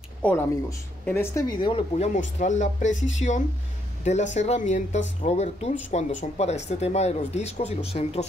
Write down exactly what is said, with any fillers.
Hola amigos, en este video les voy a mostrar la precisión de las herramientas Robert Tools cuando son para este tema de los discos y los centros